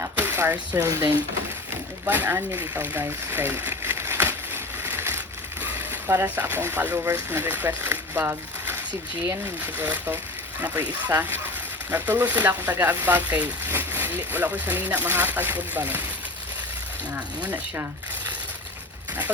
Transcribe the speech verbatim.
Ako parcel din. Uban ani bitaw guys kay para sa akong followers na request og bag si Jean siguro to na ko isa. Natulo sila akong taga-ag bag kay wala ko sanina mahatag pud ba na muna siya.